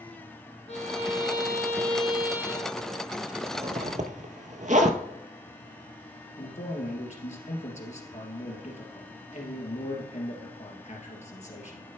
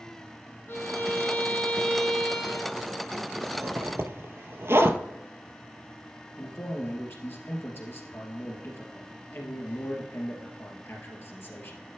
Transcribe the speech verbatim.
Employing language, these inferences are more difficult and even more dependent upon actual sensation.